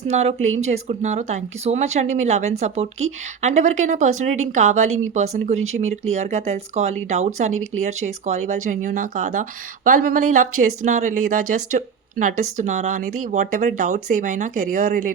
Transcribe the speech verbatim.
చేస్తున్నారో క్లెయిమ్ చేసుకుంటున్నారో. Thank you so much అండి మీ లవ్ అండ్ సపోర్ట్కి. అండ్ ఎవరికైనా పర్సనల్ రీడింగ్ కావాలి, మీ పర్సన్ గురించి మీరు క్లియర్గా తెలుసుకోవాలి, డౌట్స్ అనేవి క్లియర్ చేసుకోవాలి, వాళ్ళు జెన్యూనా కాదా, వాళ్ళు మిమ్మల్ని లవ్ చేస్తున్నారా లేదా, జస్ట్ నటిస్తున్నారా అనేది, వాట్ ఎవర్ డౌట్స్ ఏమైనా కెరియర్ రిలేటెడ్